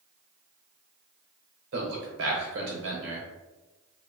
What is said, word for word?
So, looking back, Quentin Bentner